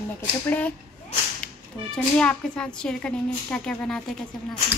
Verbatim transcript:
के टुकड़े। तो चलिए आपके साथ शेयर करेंगे क्या क्या बनाते कैसे बनाते हैं।